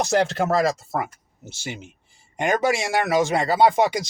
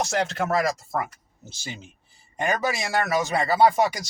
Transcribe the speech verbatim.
else, they have to come right out the front and see me. And everybody in there knows me. I got my fucking